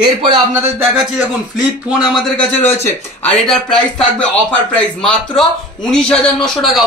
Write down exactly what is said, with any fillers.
এরপরে আপনাদের দেখাচ্ছি দেখুন ফ্লিপ ফোন আমাদের কাছে রয়েছে আর এটার প্রাইস থাকবে অফার প্রাইস মাত্র উনিশ হাজার নশো টাকা।